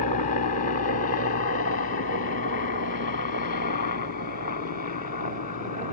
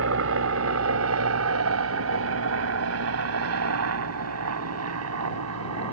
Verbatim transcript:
(no speech)